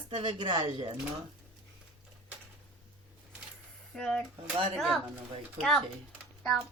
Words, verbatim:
Steve graženo. Vargama no vai kuķei.